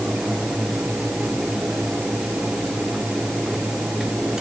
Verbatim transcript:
(no speech)